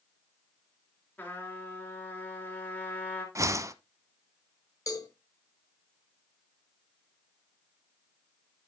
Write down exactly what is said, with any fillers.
(no speech)